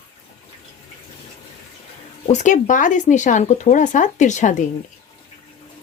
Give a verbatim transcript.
उसके बाद इस निशान को थोड़ा सा तिरछा देंगे।